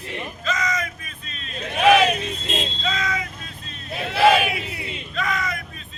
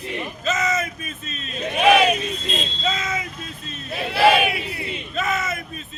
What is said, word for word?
Jai BC Jai BC Jai BC Jai BC Jai BC